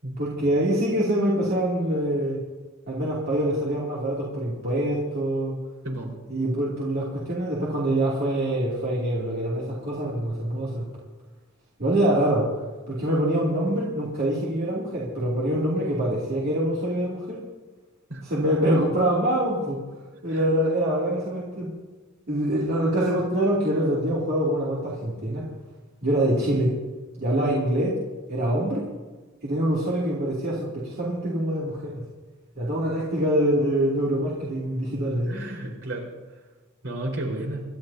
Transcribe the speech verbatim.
Porque ahí sí que se puede empezar, eh, al menos para ellos les salían más baratos por impuestos Sí, po. y por, por las cuestiones. Después, cuando ya fue, fue que bloquearon esas cosas, no se pudo hacer. Igual era raro, porque me ponía un nombre, nunca dije que yo era mujer, pero ponía un nombre que parecía que era un usuario de mujer. Se me, me lo compraba más, po. Era, era bacán esa cuestión. Y- y Nunca se cuestionaron que yo les vendía un juego con una cuenta argentina. Yo era de Chile y hablaba inglés, era hombre, y tenía un usuario que parecía sospechosamente como de mujeres. Era toda una táctica de, de neuromarketing digital ahí. Claro. No, qué buena.